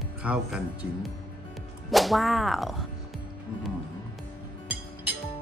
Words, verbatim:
ข้าวกันจิ้นว้าว